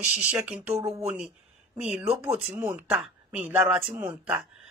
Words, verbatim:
ṣiṣẹ́ kí n tó rówó ni mi ì lóbò tí mò ń tà mi ì lára tí mò ń tà